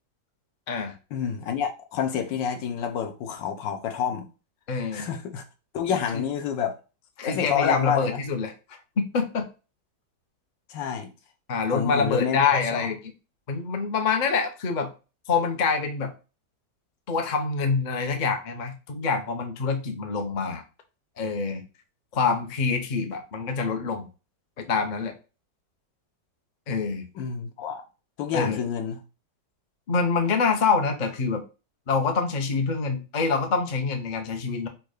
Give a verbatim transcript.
อ่าอืมอันเนี้ยคอนเซปต์ที่แท้จริงระเบิดภูเขาเผากระท่อม เออ ทุกอย่างคือนี่คือแบบเอคือแกพฟเฟกต์เขาอลัยายามระเบิงมากเลยนะดที่สุดเลย ใช่หารถมาระเบิดได้ผมเลยไม่ไม่ค่อยชอบอะไรอย่างงี้มันมันประมาณนั้นแหละคือแบบพอมันกลายเป็นแบบตัวทำเงินอะไรสักอย่างใช่ไหมทุกอย่างพอมันธุรกิจมันลงมาเออความครีเอทีฟแบบมันก็จะลดลงไปตามนั้นแหละเอออืมเพราะว่าทุกอย่างคือเออเงินมันมันก็น่าเศร้านะแต่คือแบบเราก็ต้องใช้ชีวิตเพื่อเงินเอ้ยเราก็ต้องใช้เงินในการใช้ชีวิตเนาะ